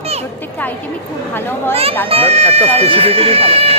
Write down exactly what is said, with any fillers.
প্রত্যেকটা আইটেমই খুব ভালো হয় দাদা। একটা স্পেসিফিক্যালি